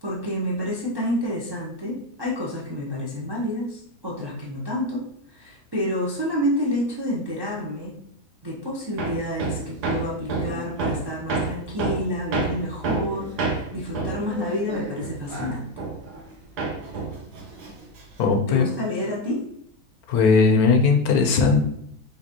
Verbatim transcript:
porque me parece tan interesante. Hay cosas que me parecen válidas, otras que no tanto, pero solamente el hecho de enterarme de posibilidades que puedo aplicar para estar más tranquila, vivir mejor, disfrutar más la vida, me parece fascinante. Oh, ¿Te gusta leer a ti? Pues mira qué interesante.